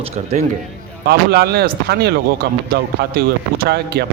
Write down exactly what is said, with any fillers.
कर देंगे। बाबूलाल ने स्थानीय लोगों का मुद्दा उठाते हुए पूछा कि अब